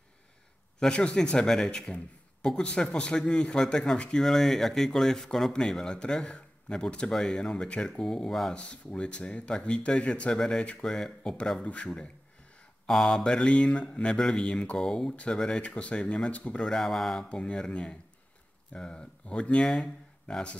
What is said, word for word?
Začnu s tím CBDčkem. Pokud jste v posledních letech navštívili jakýkoliv konopný veletrh, nebo třeba i jenom večerku u vás v ulici, tak víte, že CBDčko je opravdu všude. A Berlín nebyl výjimkou, CBDčko se i v Německu prodává poměrně eh, hodně, dá se